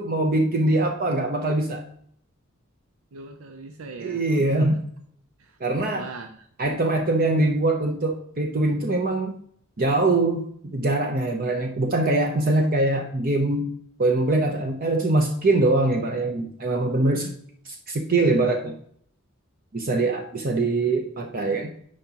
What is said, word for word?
mau bikin dia apa nggak bakal bisa. Nggak bakal bisa ya. Iya, karena Wah, item-item yang dibuat untuk pay to win itu memang jauh jaraknya ibaratnya. Bukan kayak misalnya kayak game Point Blank atau M L itu cuma skin doang ibaratnya. Emang benar-benar skill ibaratnya bisa dia bisa dipakai.